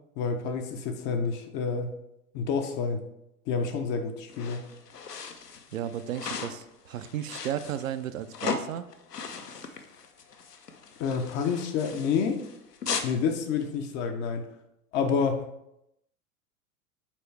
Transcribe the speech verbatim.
weil Paris ist jetzt ja nicht äh, ein Dorfverein. Die haben schon sehr gute Spieler. Ja, aber denkst du, dass Paris stärker sein wird als Barca? Äh, Paris stärker? Nee. Nee, das würde ich nicht sagen, nein. Aber